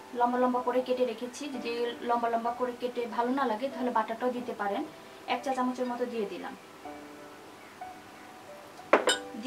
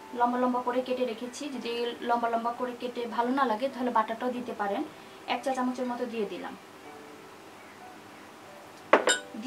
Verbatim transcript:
লম্বা লম্বা করে কেটে রেখেছি। যদি লম্বা লম্বা করে কেটে ভালো না লাগে তাহলে বাটাটাও দিতে পারেন। এক চা চামচের মতো দিয়ে দিলাম।